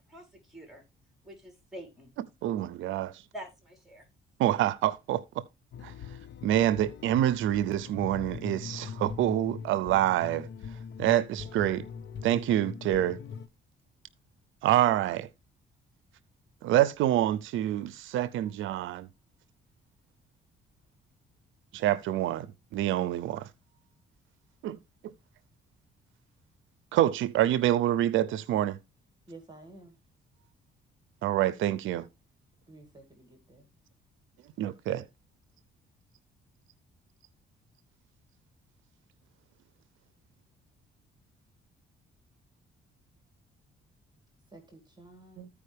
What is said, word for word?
prosecutor, which is Satan. Oh my gosh. That's my share. Wow. Man, the imagery this morning is so alive. That is great. Thank you, Terry. All right. Let's go on to Second John chapter one, the only one. Coach, are you available to read that this morning? Yes, I am. All right, thank you. Give me a second to get there. Okay. Second John